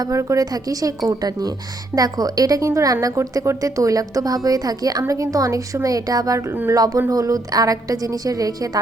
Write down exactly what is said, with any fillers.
ব্যবহার করে থাকি সেই কৌটা নিয়ে। দেখো এটা কিন্তু রান্না করতে করতে তৈলাক্ত ভাব হয়ে থাকে, আমরা কিন্তু অনেক সময় এটা আবার লবণ হলুদ আর একটা জিনিসে রেখে